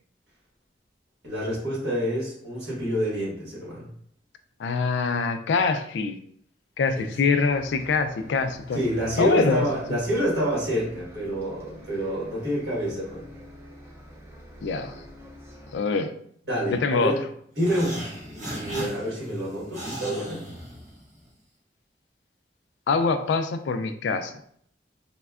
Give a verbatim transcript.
La respuesta es un cepillo de dientes, hermano. Ah, casi. Casi, cierra, sí, casi, casi, Sí, casi. la Está sierra bueno eso. estaba, la sierra estaba cerca, pero, pero no tiene cabeza, hermano. Ya. A ver. Yo Dale, a tengo otro. ver, dime una. Y a ver si me lo anoto, si está buena. Agua pasa por mi casa.